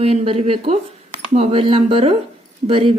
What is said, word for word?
ಏನು ಬರಿಬೇಕು, mobile number ಬರಿಬೇಕು.